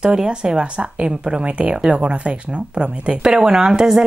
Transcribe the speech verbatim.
historia se basa en Prometeo. Lo conocéis, ¿no? Prometeo. Pero bueno, antes de